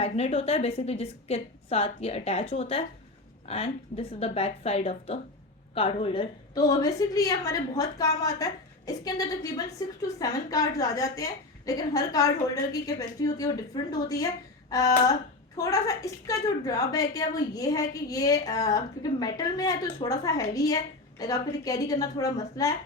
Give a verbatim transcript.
Magnet होता है basically जिसके साथ ये अटैच होता है, and this is the back side of the card holder. तो बेसिकली ये हमारे बहुत काम आता है। इसके अंदर तकरीबन सिक्स टू सेवन कार्ड्स आ जाते हैं, लेकिन हर कार्ड होल्डर की कैपेसिटी होती है वो डिफरेंट होती है। आ, थोड़ा सा इसका जो ड्रॉबैक है वो ये है कि ये आ, क्योंकि मेटल में है तो थोड़ा सा हैवी है, लेकिन आपके लिए कैरी करना थोड़ा मसला है।